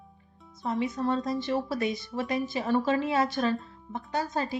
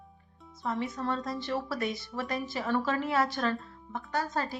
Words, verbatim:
स्वामी समर्थांचे उपदेश व त्यांचे अनुकरणीय आचरण भक्तांसाठी